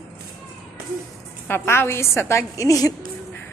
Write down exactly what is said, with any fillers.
Papawis sa tag-init.